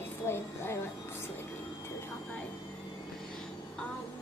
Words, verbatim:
sleep. I went sleeping too tired. Um.